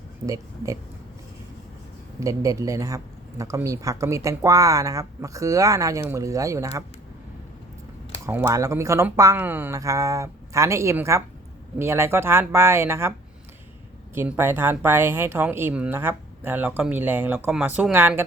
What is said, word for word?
เด็ดเด็ดเด็ดเด็ดเลยนะครับแล้วก็มีผักก็มีแตงกวานะครับมะเขือนะยังเหลืออยู่นะครับของหวานแล้วก็มีขนมปังนะครับทานให้อิ่มครับมีอะไรก็ทานไปนะครับกินไปทานไปให้ท้องอิ่มนะครับแล้วเราก็มีแรงเราก็มาสู้งานกัน